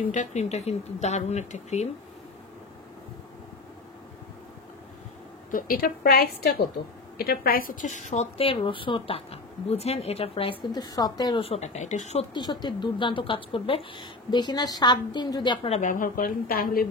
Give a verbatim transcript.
ক্রিমটা ক্রিমটা কিন্তু দারুণ একটা ক্রিম। তো এটার প্রাইসটা কত? এটার প্রাইস হচ্ছে সতেরোশো টাকা। বুঝেন, এটার প্রাইস কিন্তু সতেরোশো টাকা। এটা সত্যি সত্যি দুর্দান্ত কাজ করবে। বেশি না সাত দিন যদি আপনারা ব্যবহার করেন তাহলে